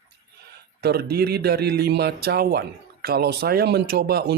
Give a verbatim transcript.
terdiri dari lima cawan. Kalau saya mencoba untuk